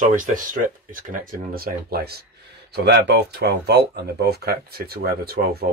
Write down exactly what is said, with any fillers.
So is this strip, is connected in the same place. So they're both twelve volt and they're both connected to where the twelve volt